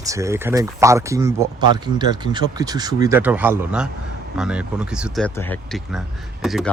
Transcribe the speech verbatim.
এখানে parking parking টার্কিং সবকিছু সুবিধাটা ভালো না, মানে কোনো কিছুতে এত হ্যাকটিক না। এই যে